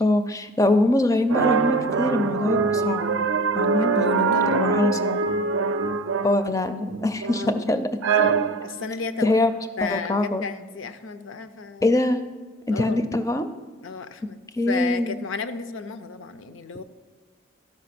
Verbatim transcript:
آه، لأ وهُم صغيّرين بقى لو هُم كتير الموضوع يبقى صعب، فاهمة؟ يعني دي هتبقى مرحلة صعبة. آه، لا، لا، لا، لا، لا، أصل أنا ليّا دي توأم، هي متوقعة فجات لي برضه. عندي أحمد بقى ف إيه ده! أنتِ آه، عندِك توأم؟ آه أحمد، فكانت أوكي. معاناة بالنسبة لماما طبعًا، يعني اللي هو